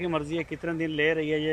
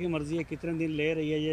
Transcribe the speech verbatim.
की मर्जी है कितने दिन ले रही है ये